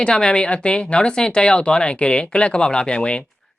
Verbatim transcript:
အင်တာမီယာမီအသင်းနောက်တစ်ဆင့်တက်ရောက်သွားနိုင်ခဲ့တဲ့ကလပ်ကမ္ဘာဖလားပြိုင်ပွဲ